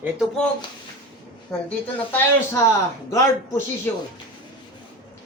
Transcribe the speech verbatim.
Ito po, nandito na tayo sa guard position.